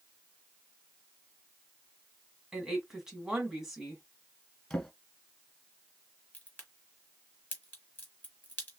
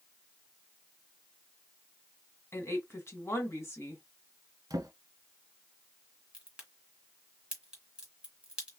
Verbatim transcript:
In eight fifty-one B C,